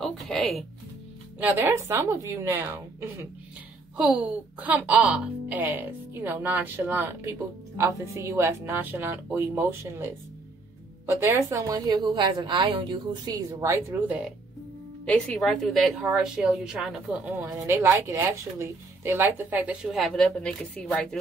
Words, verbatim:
Okay. Now, there are some of you now who come off as, you know, nonchalant. People often see you as nonchalant or emotionless. But there's someone here who has an eye on you, who sees right through that. They see right through that hard shell you're trying to put on. And they like it, actually. They like the fact that you have it up and they can see right through